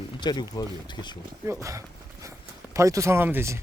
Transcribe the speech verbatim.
일자리 구하기 어떻게 쉬워? 바이트 상하면 되지.